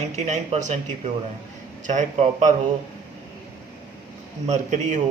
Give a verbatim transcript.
ninety nine percent ही pure हैं, चाहे copper हो, मरकरी हो,